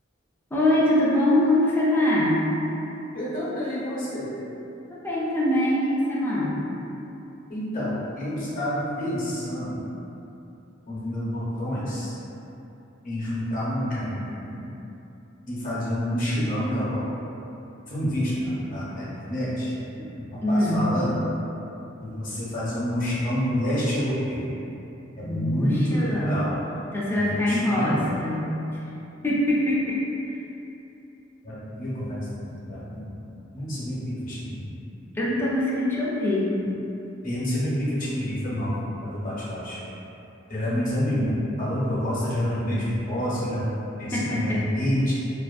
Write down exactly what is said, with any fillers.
Oi, tudo bom? Como que você tá? Eu também, e você? Tô bem também. O que que você manda? Então, eu estava pensando, ouvindo os botões, em juntar uma grana e fazer um mochilão na Europa. Vi um vídeo na, na, na internet, um rapaz Hum, falando de você fazer um mochilão no leste europeu. É muito mochilão. legal. Então você vai ficar em Mochilão, hostel. né? Eu começo a ficar. Não sei nem o que que eu te Eu não tô conseguindo te ouvir. Eu não sei nem o que que eu te liguei, foi mal, mas eu bate bate. Eu já me desanimou. Falando que eu gosto, já no meio de um bosque, já pensando em Limite.